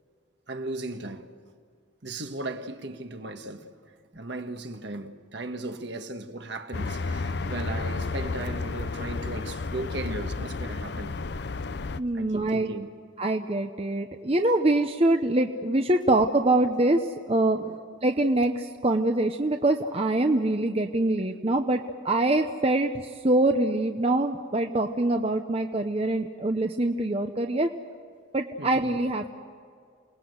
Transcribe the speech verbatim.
I'm losing time. This is what I keep thinking to myself. Am I losing time? Time is of the essence. What happens? Well, I spend time, you know, trying to explore careers. What's going to happen? I Hmm, keep I thinking. I get it. You know, we should lit, we should talk about this uh like in next conversation because I am really getting late now. But I felt so relieved now by talking about my career and uh, listening to your career. But I really have